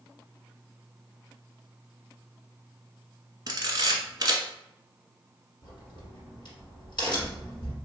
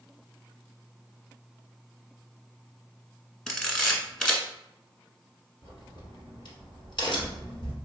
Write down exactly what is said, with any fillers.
(no speech)